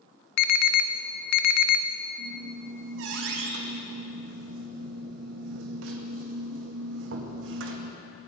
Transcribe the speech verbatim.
(no speech)